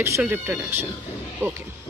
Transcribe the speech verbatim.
Sexual reproduction. Okay.